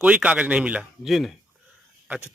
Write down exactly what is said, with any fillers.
कोई कागज नहीं मिला? जी नहीं। अच्छा।